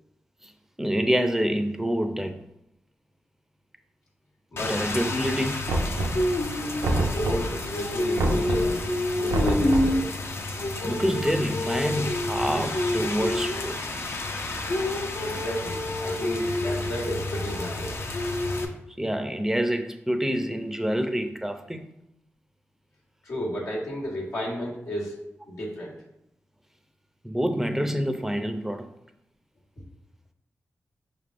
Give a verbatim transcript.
No, India has uh, improved that uh, capability. Because they refine half the world's food. Yeah, India's expertise in jewelry crafting. True, but I think the refinement is different. Both matters in the final product.